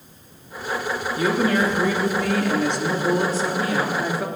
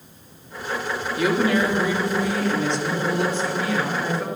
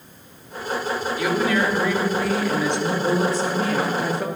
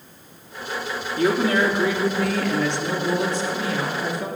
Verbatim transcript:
The open air agreed with me, and there's no bullets on me. I felt